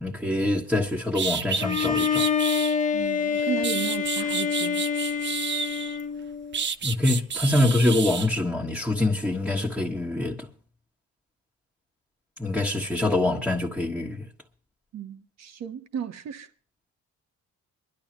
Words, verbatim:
你可以在学校的网站上找一找，看他有没有发 I P。你可以，它下面不是有个网址吗？你输进去应该是可以预约的，应该是学校的网站就可以预约的。嗯，行，那我试试。